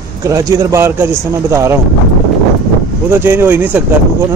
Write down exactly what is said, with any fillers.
कराची दरबार का जिस समय बता रहा हूँ वो तो चेंज हो ही नहीं सकता, क्योंकि